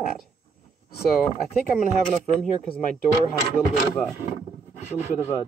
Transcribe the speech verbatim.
that. So I think I'm going to have enough room here because my door has a little bit of a, little bit of a